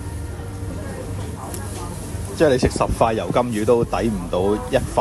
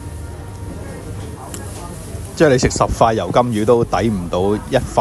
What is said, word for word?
即係你食十塊油甘魚都抵唔到一塊